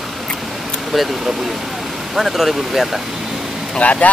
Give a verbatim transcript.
Coba lihat dulu telur buyung. Mana telur ibu ternyata? Nggak ada.